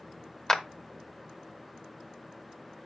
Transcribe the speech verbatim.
(no speech)